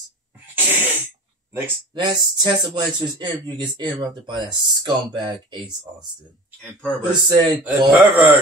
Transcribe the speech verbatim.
Next. Next, Tessa Blanchard's interview gets interrupted by that scumbag Ace Austin. And pervert. Who's saying, and pervert.